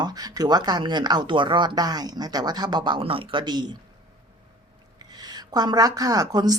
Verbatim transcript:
ถือว่าการเงินเอาตัวรอดได้นะแต่ว่าถ้าเบาๆหน่อยก็ดีความรักค่ะคน